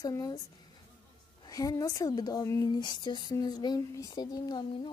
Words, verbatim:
Nasıl bir doğum günü istiyorsunuz? Benim istediğim doğum günü